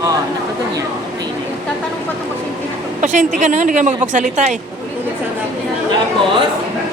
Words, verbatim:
Oo, oh, nakagano yan. Okay na yan. Tatanong pa itong pasyente na ito. Pasyente ka na, hindi ka magpagsalita eh. Tapos,